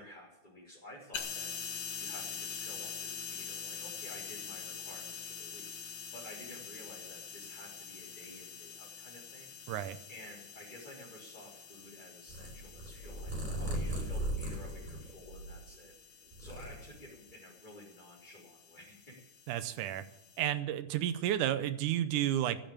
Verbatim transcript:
half of the week. So I thought that you have to just fill up this meter. Like, okay, I did my requirements for the week, but I didn't realize that this had to be a day in, day out kind of thing. Right. And I guess I never saw food as essential as fuel. I thought, oh, you know, fill the meter up and you're full and that's it. So I took it in a really nonchalant way. That's fair. And to be clear, though, do you do like